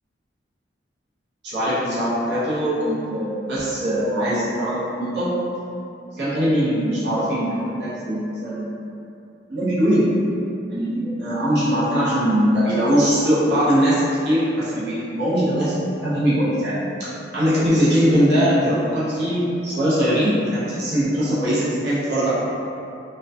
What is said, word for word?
وعليكم السلام ورحمة الله وبركاته. كنت بس عايز آخد نقطة. أفلام أنمي مش معروفين، يعني عندك زي مثلا أنمي لولي اللي آه مش معروفين عشان ما بيلاقوش سوق. بعض الناس كتير بس ما بيلاقوهمش للناس اللي بتفهم أنمي كويس يعني. عندك أنمي زي كينجدوم ده، دراجون بارك فيه شوية صغيرين، فبتحس إن القصة كويسة تستاهل تتفرج عليها.